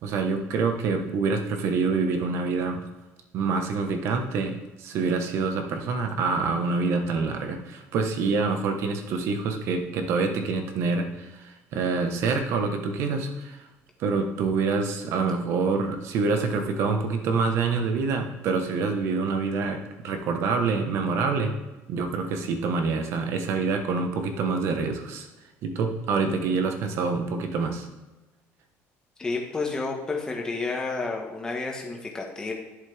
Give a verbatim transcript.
O sea, yo creo que hubieras preferido vivir una vida más significante si hubieras sido esa persona a, a una vida tan larga. Pues sí, a lo mejor tienes tus hijos que, que todavía te quieren tener eh, cerca o lo que tú quieras, pero tú hubieras, a lo mejor, si hubieras sacrificado un poquito más de años de vida, pero si hubieras vivido una vida recordable, memorable, yo creo que sí tomaría esa, esa vida con un poquito más de riesgos. ¿Y tú, ahorita que ya lo has pensado un poquito más? Sí, pues yo preferiría una vida significativa,